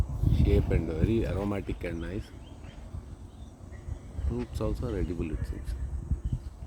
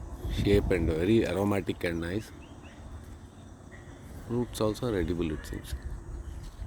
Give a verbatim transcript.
shape and very aromatic and nice. Fruits also are edible, it seems.